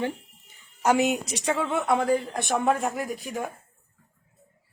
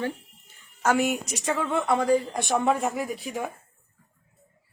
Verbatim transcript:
আমি চেষ্টা করব আমাদের সোমবারে থাকলে দেখিয়ে দেওয়ার।